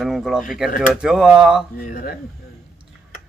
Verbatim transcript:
Kula pikir Jawa-Jawa. Iya,